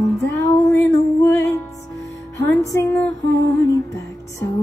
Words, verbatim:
Owl in the woods, hunting the honey back to